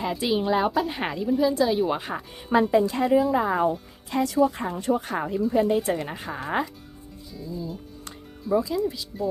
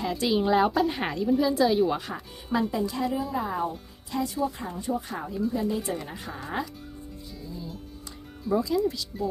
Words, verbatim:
แท้จริงแล้วปัญหาที่เพื่อนๆเจออยู่อะค่ะมันเป็นแค่เรื่องราวแค่ชั่วครั้งชั่วคราวที่เพื่อนๆได้เจอนะคะ broken fishbowl